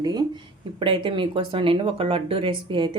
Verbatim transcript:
ఇప్పుడైతే మీకోసం నేను ఒక లడ్డు రెసిపీ అయితే